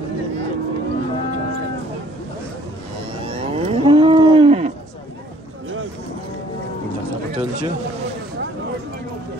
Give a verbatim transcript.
Masa betul je.